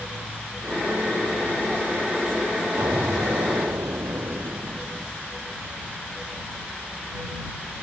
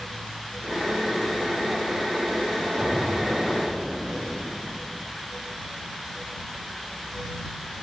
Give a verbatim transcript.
(no speech)